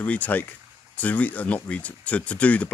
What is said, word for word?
retake, to re, uh, not read, to, to do the